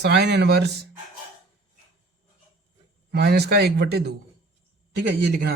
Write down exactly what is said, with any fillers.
sine inverse minus का एक बटे दो, ठीक है, ये लिखना